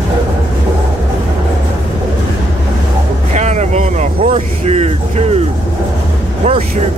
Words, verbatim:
We're kind of on a horseshoe too. Horseshoe